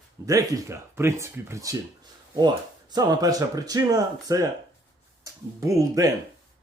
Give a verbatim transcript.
Декілька, в принципі, причин. О, сама перша причина – це Булден.